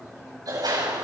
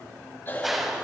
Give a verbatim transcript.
(no speech)